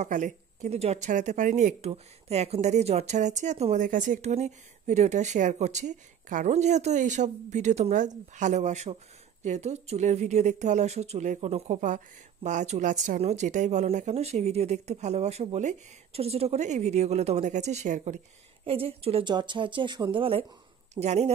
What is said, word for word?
সকালে, কিন্তু জ্বর ছাড়াতে পারিনি একটু, তাই এখন দাঁড়িয়ে জ্বর ছাড়াচ্ছি আর তোমাদের কাছে একটুখানি ভিডিওটা শেয়ার করছি। কারণ যেহেতু এইসব ভিডিও তোমরা ভালোবাসো, যেহেতু চুলের ভিডিও দেখতে ভালোবাসো, চুলের কোনো খোপা বা চুল আঁচড়ানো যেটাই বলো না কেন সেই ভিডিও দেখতে ভালোবাসো বলেই ছোটো ছোটো করে এই ভিডিওগুলো তোমাদের কাছে শেয়ার করি। এই যে চুলের জ্বর ছাড়াচ্ছি আর সন্ধ্যেবেলায় জানি না